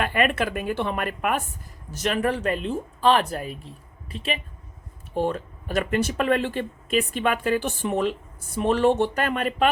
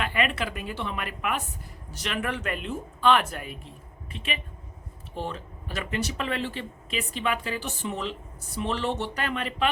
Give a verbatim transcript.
Add कर देंगे तो हमारे पास जनरल वैल्यू आ जाएगी, ठीक है। और अगर प्रिंसिपल वैल्यू के केस की बात करें तो स्मॉल स्मॉल लॉग होता है हमारे पास